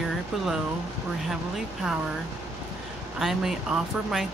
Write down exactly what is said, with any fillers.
Here below were heavenly power. I may offer my